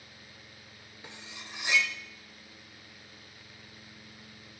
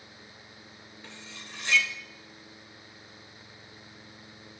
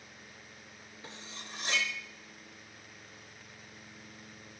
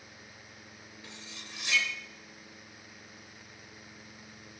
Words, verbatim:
(no speech)